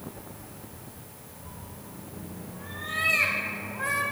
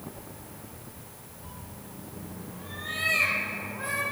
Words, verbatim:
(no speech)